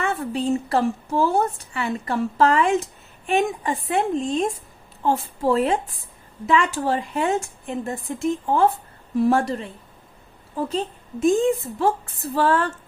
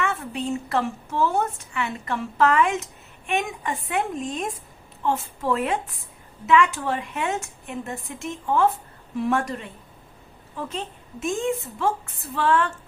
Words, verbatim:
have been composed and compiled in assemblies of poets that were held in the city of Madurai. Okay, these books were